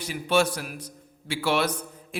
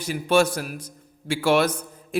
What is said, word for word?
in persons because